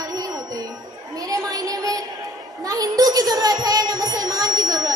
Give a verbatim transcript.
नहीं होते। मेरे मायने में ना हिंदू की जरूरत है ना मुसलमान की जरूरत।